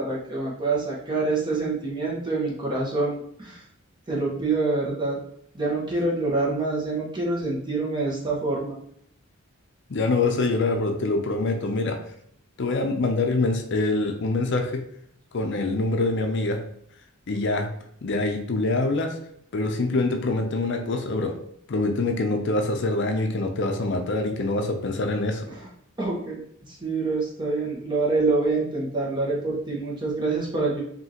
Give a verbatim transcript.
para que me puedas sacar este sentimiento de mi corazón. Te lo pido de verdad. Ya no quiero llorar más, ya no quiero sentirme de esta forma. Ya no vas a llorar, bro, te lo prometo. Mira, te voy a mandar el mens el, un mensaje con el número de mi amiga y ya, de ahí tú le hablas, pero simplemente prométeme una cosa, bro. Prométeme que no te vas a hacer daño y que no te vas a matar y que no vas a pensar en eso. Ok, sí, bro, está bien. Lo haré, lo voy a intentar, lo haré por ti. Muchas gracias por,